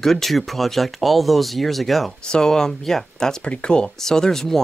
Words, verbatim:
GoodTube project all those years ago. So um, yeah, that's pretty cool. So there's one.